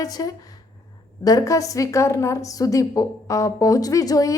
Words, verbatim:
છે દરખાસ્ત સ્વીકારનાર સુધી પહોંચવી જોઈએ